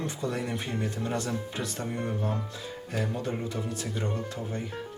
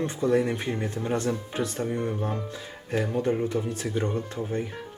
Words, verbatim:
W kolejnym filmie, tym razem przedstawimy Wam model lutownicy grotowej